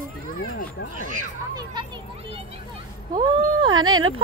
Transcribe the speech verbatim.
Ồ, à này nó